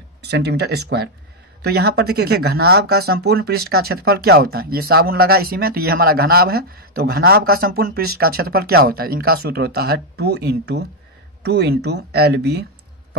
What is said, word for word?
Centimetre square. तो यहाँ पर देखिए घनाभ का संपूर्ण पृष्ठ का क्षेत्रफल क्या होता है, ये साबुन लगा इसी में, तो ये हमारा घनाभ है। तो घनाभ का संपूर्ण पृष्ठ का क्षेत्रफल क्या होता है, इनका सूत्र होता है two into two into L B